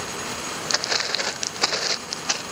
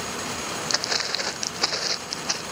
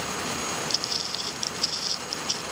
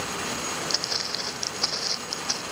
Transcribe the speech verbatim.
(no speech)